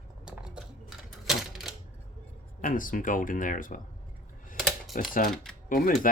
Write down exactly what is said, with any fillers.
And there's some gold in there as well. But um, we'll move that.